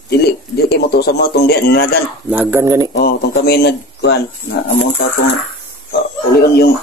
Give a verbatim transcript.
dili dili mo to sa mo tong di nagan nagan gani oh tong kami nagkuan na among ta tong uh, ulion yung